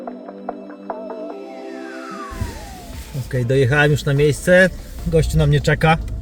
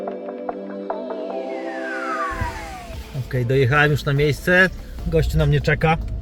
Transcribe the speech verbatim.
Ok, dojechałem już na miejsce. Gościu na mnie czeka.